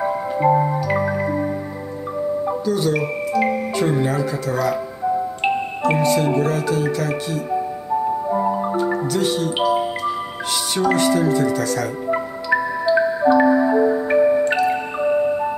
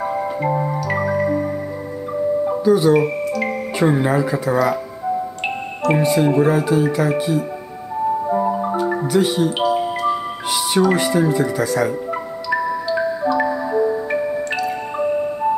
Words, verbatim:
どうぞ興味のある方はお店にご来店いただき、ぜひ視聴してみてください。